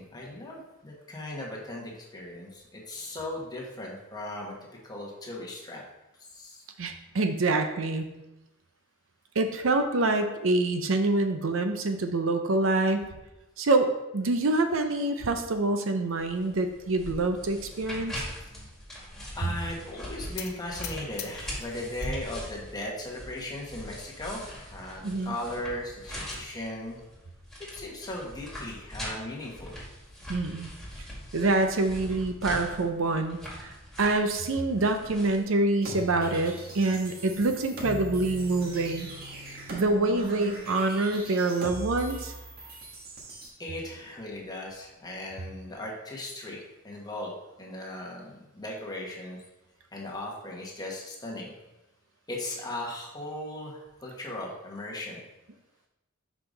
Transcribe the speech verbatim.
I love that kind of authentic experience. It's so different from a typical tourist trap. Exactly. It felt like a genuine glimpse into the local life. So, do you have any festivals in mind that you'd love to experience? I've always been fascinated by the Day of the Dead celebrations in Mexico. Uh, the Mhm. colors, the tradition, it seems so deeply uh, meaningful. That's a really powerful one. I've seen documentaries about it, and it looks incredibly moving. The way they honor their loved ones. It really does. And the artistry involved in the decorations and the offering is just stunning. It's a whole cultural immersion.